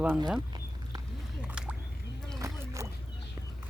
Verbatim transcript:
வாங்க.